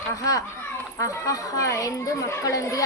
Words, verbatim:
ಅಹ ಅಹಹ ಎಂದು ಮಕ್ಕಳೊಂದಿಗೆ